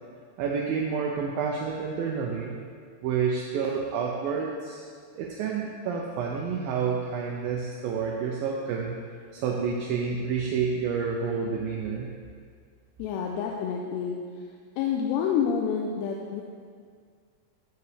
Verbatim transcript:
I became more compassionate internally, which spilled outwards. It's kind of funny how kindness toward yourself can subtly change, reshape your whole demeanor. Yeah, definitely. And one moment that